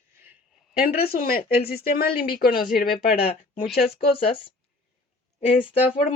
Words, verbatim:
En resumen, el sistema límbico nos sirve para muchas cosas. Está formado